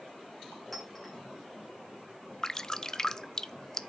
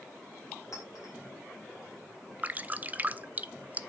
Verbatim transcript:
(no speech)